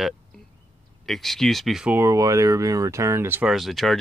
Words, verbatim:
excuse before why they were being returned as far as the charges.